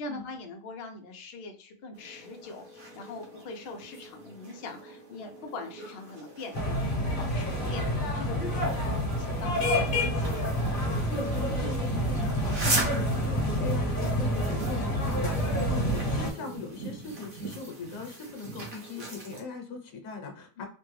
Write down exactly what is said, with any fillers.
这样的话也能够让你的事业去更持久，然后不会受市场的影响，也不管市场怎么变，保持不变。像有一些事情，其实我觉得是不能够被机器被 A I 所取代的，而